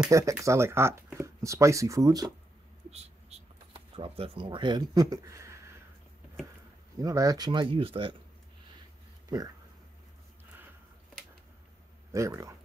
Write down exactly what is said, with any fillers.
because I like hot and spicy foods. Oops. Drop that from overhead. You know what? I actually might use that. Here. There we go.